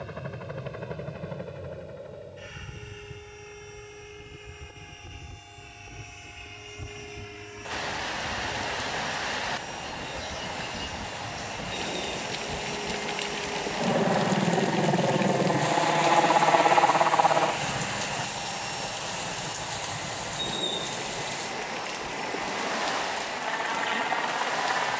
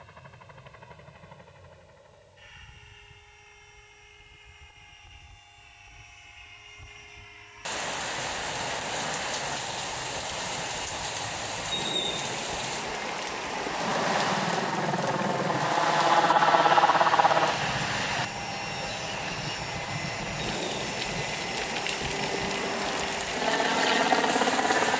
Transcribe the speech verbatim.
(no speech)